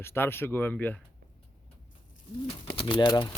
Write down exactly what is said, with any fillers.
Starsze gołębie Millera.